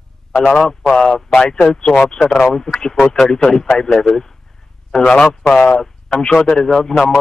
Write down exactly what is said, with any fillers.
a lot of uh, buy-sell swaps at around sixty-four, thirty, thirty-five levels. A lot of, uh, I'm sure the reserves number